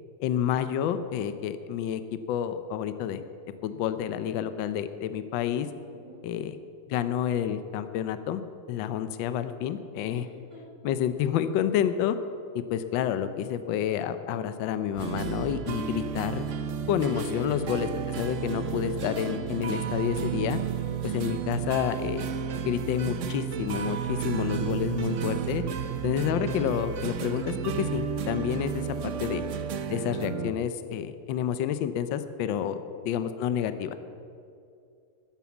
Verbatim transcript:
En mayo, eh, que mi equipo favorito de de fútbol de la liga local de de mi país, eh, ganó el campeonato, la onceava al fin, eh, me sentí muy contento y, pues, claro, lo que hice fue a abrazar a mi mamá, ¿no? Y y gritar con emoción los goles, a pesar de que no pude estar en en el estadio ese día, pues, en mi casa, eh, grité muchísimo, muchísimo los goles muy fuerte. Entonces, ahora que lo que lo preguntas, creo que sí, también es esa parte de de esas reacciones, eh, en emociones intensas, pero, digamos, no negativa.